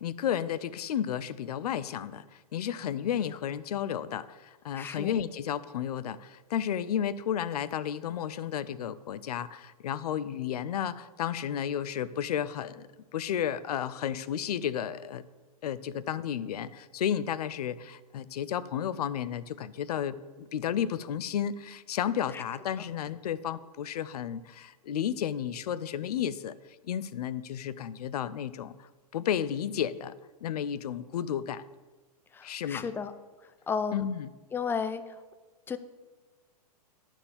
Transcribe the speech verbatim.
你个人的这个性格是比较外向的，你是很愿意和人交流的，呃，很愿是。意结交朋友的。但是因为突然来到了一个陌生的这个国家，然后语言呢，当时呢又是不是很不是呃很熟悉这个呃呃这个当地语言，所以你大概是呃结交朋友方面呢，就感觉到比较力不从心，想表达，但是呢对方不是很理解你说的什么意思，因此呢你就是感觉到那种不被理解的那么一种孤独感，是吗？是的，嗯，嗯因为就